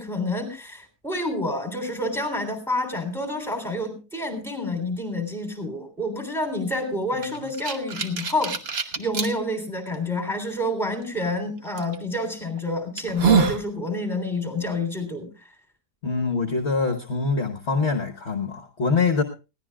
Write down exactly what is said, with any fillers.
可能为我就是说将来的发展多多少少又奠定了一定的基础。我不知道你在国外受了教育以后有没有类似的感觉，还是说完全呃比较谴责谴责就是国内的那一种教育制度？嗯，我觉得从两个方面来看吧，国内的